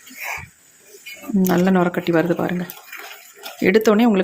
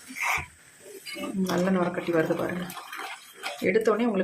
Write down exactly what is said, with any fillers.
நல்ல நுர கட்டி வருது பாருங்கள். எடுத்தோடனே உங்களுக்கு